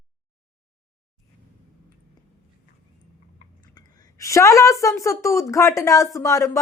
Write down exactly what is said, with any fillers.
ಶಾಲಾ ಸಂಸತ್ತು ಉದ್ಘಾಟನಾ ಸಮಾರಂಭ